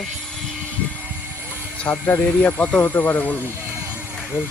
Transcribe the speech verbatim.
ছাদটার area কত হতে পারে বলুন?